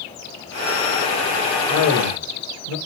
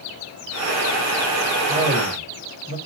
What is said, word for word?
Yep.